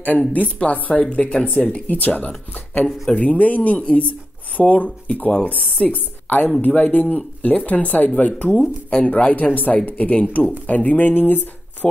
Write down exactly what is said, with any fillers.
and this plus five they cancelled each other, and remaining is four equals six. I am dividing left hand side by two and right hand side again two, and remaining is